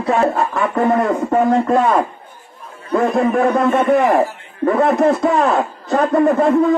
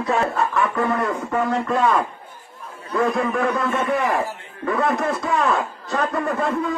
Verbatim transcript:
আক্রমণে স্পন্দন ক্লাব দিয়েছেন বড় ঢোকার চেষ্টা সাত নম্বর